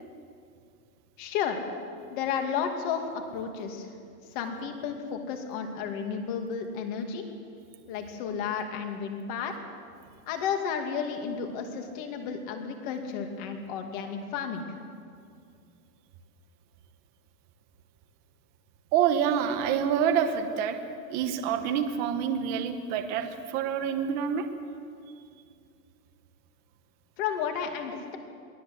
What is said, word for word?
Sure, there are lots of approaches. Some people focus on a renewable energy like solar and wind power. Others are really into a sustainable agriculture and organic farming. Oh yeah, I have heard of it that. Is organic farming really better for our environment? From what I understand,